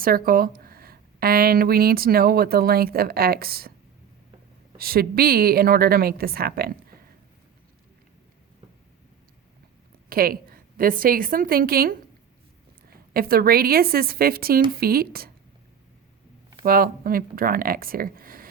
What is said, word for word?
circle, and we need to know what the length of x should be in order to make this happen. Okay, this takes some thinking. If the radius is fifteen feet, well, let me draw an X here.